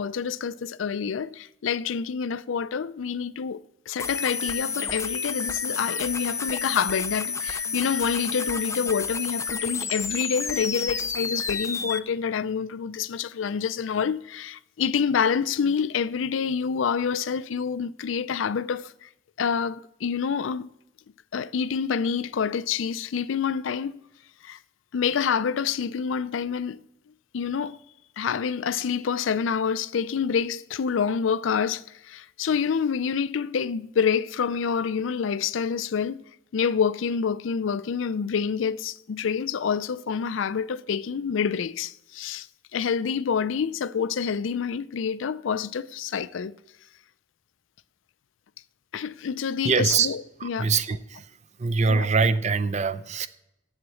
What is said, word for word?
Also discussed this earlier, like drinking enough water. We need to set a criteria for every day that this is I, and we have to make a habit that you know one liter, two liter water we have to drink every day. Regular exercise is very important. That I'm going to do this much of lunges and all. Eating balanced meal every day. You are yourself. You create a habit of uh, you know uh, uh, eating paneer, cottage cheese, sleeping on time. Make a habit of sleeping on time, and you know having a sleep of seven hours, taking breaks through long work hours. So you know you need to take break from your you know lifestyle as well. When you're working working working, your brain gets drained. So also form a habit of taking mid breaks. A healthy body supports a healthy mind, create a positive cycle. So the Yes, yeah. obviously, you're right. And uh,